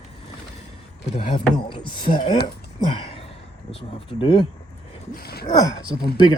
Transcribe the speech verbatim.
but I have not set it. This will have to do. It's up on bigger